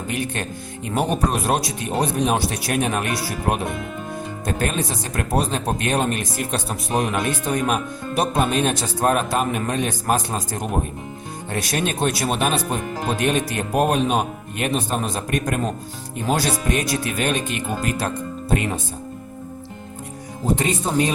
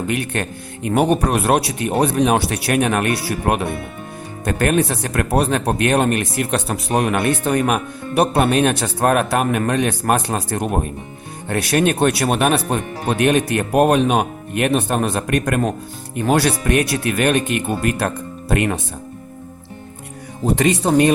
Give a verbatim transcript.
biljke i mogu prouzročiti ozbiljna oštećenja na lišću i plodovima. Pepelnica se prepoznaje po bijelom ili sivkastom sloju na listovima, dok plamenjača stvara tamne mrlje s maslinastim rubovima. Rješenje koje ćemo danas podijeliti je povoljno, jednostavno za pripremu i može spriječiti veliki gubitak prinosa. U tristo